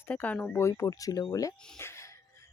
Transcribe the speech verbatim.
কারণ ও বই পড়ছিল বলে।